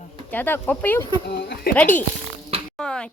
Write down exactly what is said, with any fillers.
Chào ta kopi yuk. Ready.